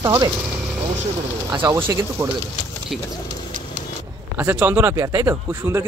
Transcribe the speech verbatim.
হবে? অবশ্যই করে দেবো। আচ্ছা অবশ্যই কিন্তু করে দেবে, ঠিক আছে। আচ্ছা চন্দনা পেয়ার তাই তো, খুব সুন্দর।